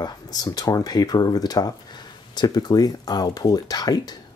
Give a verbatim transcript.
uh, some torn paper over the top. Typically, I'll pull it tight